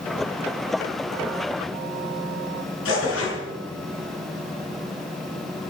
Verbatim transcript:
(no speech)